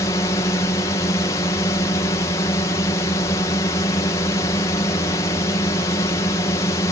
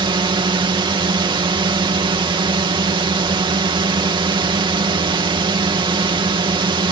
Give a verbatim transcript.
(no speech)